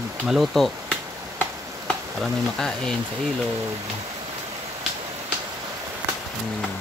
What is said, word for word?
maluto para may makain sa ilog. hmm.